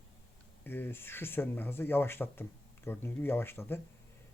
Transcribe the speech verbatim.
e, şu sönme hızı yavaşlattım. Gördüğünüz gibi yavaşladı.